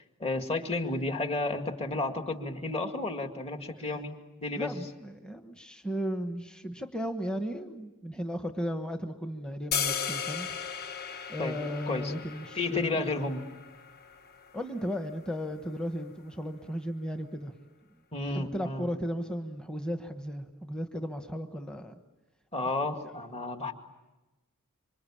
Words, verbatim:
سايكلينج، ودي حاجة أنت بتعملها أعتقد من حين لآخر، ولا بتعملها بشكل يومي ديلي لا م- بيزس؟ يعني مش مش بشكل يومي يعني، من حين لآخر كده وقت ما أكون اليوم ماشي كده فاهم. طيب آه كويس. لكن في إيه مش. تاني بقى غيرهم؟ قول لي أنت بقى، يعني أنت أنت دلوقتي بت- ما شاء الله بتروح الجيم يعني وكده، بتحب تلعب كورة امم كده مثلا، حجوزات حجزها حجوزات كده مع أصحابك ولا مش آه بتحب؟ أنا